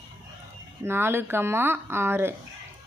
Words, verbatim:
நாலு கமா ஆறு